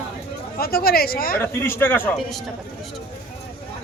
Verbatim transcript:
কত করে সব? এটা তিরিশ টাকা সব। তিরিশ টাকা তিরিশ টাকা।